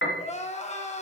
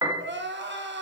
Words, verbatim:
(no speech)